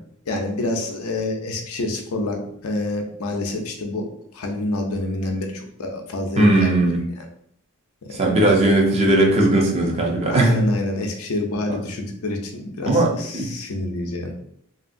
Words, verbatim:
Yani biraz e, Eskişehirspor'la e, maalesef işte bu Halil Ünal döneminden beri çok da fazla ilgilenmiyorum Hmm. yani. Sen E, biraz yöneticilere kızgınsınız galiba. aynen aynen Eskişehir'i bu hale düşürdükleri için biraz Ama sinirleyeceğim.